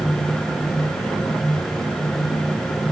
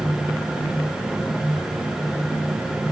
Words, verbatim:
(no speech)